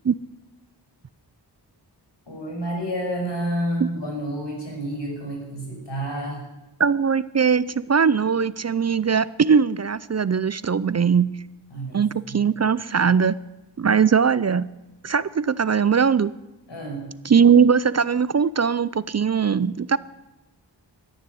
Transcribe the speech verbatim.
Oi, Mariana. Boa noite, amiga. Como é que você tá? Oi, Kate, boa noite, amiga. Graças a Deus eu estou bem, Ai, um graças a pouquinho Deus. cansada, mas olha, sabe o que que eu estava lembrando? Ah, Que você estava me contando um pouquinho da